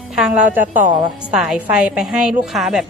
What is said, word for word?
ทางเราจะต่อสายไฟไปให้ลูกค้าแบบ